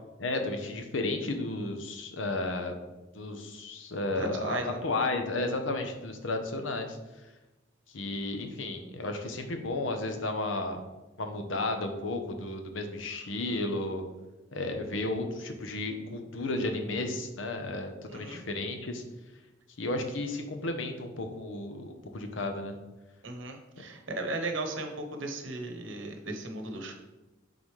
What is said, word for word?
É, totalmente diferente dos, ah, dos ah, Tradicionais, né? atuais, é, exatamente, dos tradicionais. Que, enfim, eu acho que é sempre bom, às vezes, dar uma, uma mudada um pouco do, do mesmo estilo, é, ver outros tipos de cultura de animes, né, é, totalmente Uhum, diferentes, que eu acho que se complementam um pouco, um pouco de cada, né? uhum. É, é legal sair um pouco desse, desse mundo do show